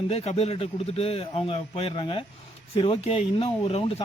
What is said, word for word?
வந்து கபில் லெட்டர் கொடுத்துட்டு அவங்க போயிடுறாங்க. சரி ஓகே, இன்னும் ஒரு ரவுண்டு